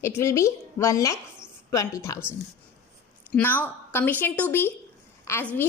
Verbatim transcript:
it will be one lakh twenty thousand. Now commission to be, as we